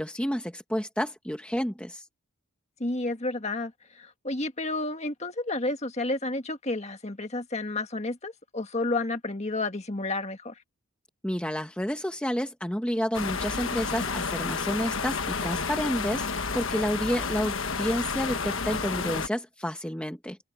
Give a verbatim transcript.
pero sí más expuestas y urgentes. Sí, es verdad. Oye, pero entonces las redes sociales han hecho que las empresas sean más honestas o solo han aprendido a disimular mejor. Mira, las redes sociales han obligado a muchas empresas a ser más honestas y transparentes porque la, audie- la audiencia detecta incongruencias fácilmente.